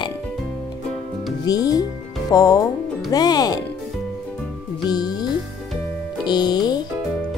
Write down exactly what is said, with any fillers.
V for van. V A